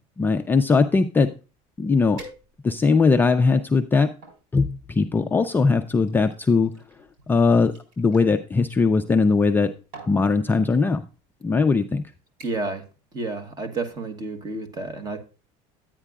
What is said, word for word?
right? And so I think that, you know, the same way that I've had to adapt, people also have to adapt to uh, the way that history was then and the way that modern times are now, right? What do you think? Yeah, yeah, I definitely do agree with that, and I